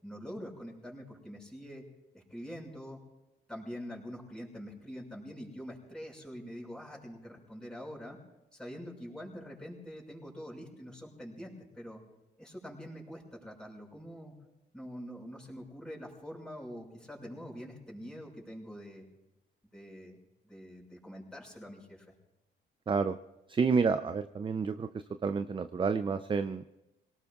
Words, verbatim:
no logro desconectarme porque me sigue escribiendo. También algunos clientes me escriben también y yo me estreso y me digo, ah, tengo que responder ahora, sabiendo que igual de repente tengo todo listo y no son pendientes, pero eso también me cuesta tratarlo. ¿Cómo no, no, no se me ocurre la forma o quizás de nuevo viene este miedo que tengo de, de, de, de comentárselo a mi jefe? Claro. Sí, mira, a ver, también yo creo que es totalmente natural y más en,